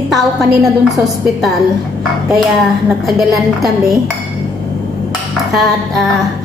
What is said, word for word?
Tao kanina dun sa ospital, kaya natagalan kami. At uh,